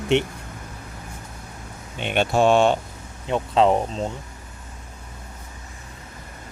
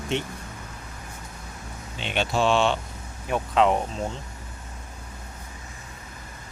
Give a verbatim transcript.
ตินี่กระทอยกเข่าหมุน